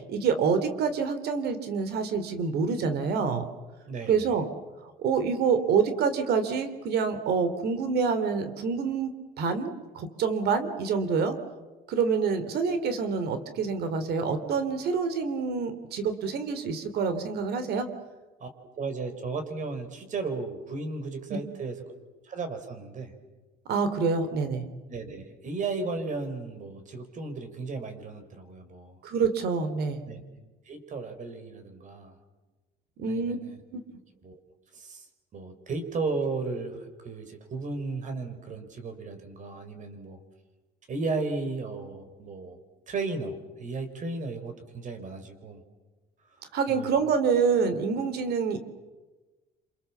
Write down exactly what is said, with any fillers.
이게 어디까지 확장될지는 사실 지금 모르잖아요. 그래서 네네. '어 이거 어디까지 가지?' 그냥 어 궁금해하면 궁금 반 걱정 반 이 정도요? 그러면은 선생님께서는 어떻게 생각하세요? 어떤 새로운 생 직업도 생길 수 있을 거라고 생각을 하세요? 아 제가 이제 저 같은 경우는 실제로 구인구직 네. 사이트에서 찾아봤었는데 아 그래요? 네네. 네네. 에이아이 관련 뭐 직업종들이 굉장히 많이 늘어났더라고요. 뭐 그렇죠. 네. 네네. 데이터 라벨링이라든가 음. 아니면은 이렇게 뭐 뭐 데이터를 그 이제 구분하는 그런 직업이라든가 아니면은 뭐 에이아이 어 뭐 트레이너, 에이아이 트레이너 이런 것도 굉장히 많아지고 하긴 그런 어 거는 인공지능이